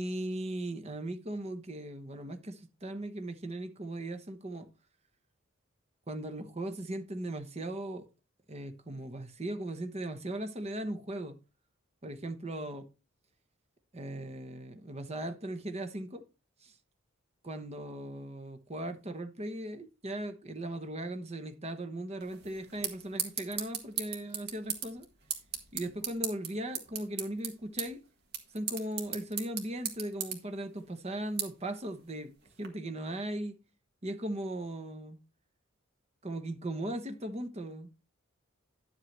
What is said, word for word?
Y a mí como que, bueno, más que asustarme, que me genera incomodidad son como cuando los juegos se sienten demasiado eh, como vacío, como se siente demasiado la soledad en un juego. Por ejemplo, eh, me pasaba harto en el G T A cinco cuando jugaba harto roleplay, eh, ya en la madrugada cuando se conectaba todo el mundo, de repente dejaba el personaje F K nomás porque hacía otras cosas. Y después cuando volvía, como que lo único que escucháis son como el sonido ambiente de como un par de autos pasando, pasos de gente que no hay. Y es como, como que incomoda a cierto punto.